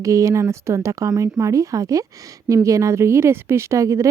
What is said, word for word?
ಏನು ಅನ್ನಿಸ್ತು ಅಂತ ಕಾಮೆಂಟ್ ಮಾಡಿ. ಹಾಗೆ ನಿಮಗೇನಾದರೂ ಈ ರೆಸಿಪಿ ಇಷ್ಟ ಆಗಿದ್ರೆ